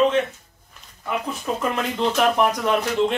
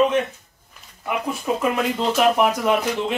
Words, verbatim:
दोगे आप कुछ टोकन मनी दो चार पाँच हजार रुपये दोगे